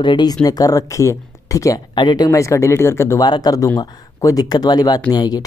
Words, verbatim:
Ready इसने कर रखी है, ठीक है। एडिटिंग मैं इसका डिलीट करके दोबारा कर दूंगा, कोई दिक्कत वाली बात नहीं आएगी।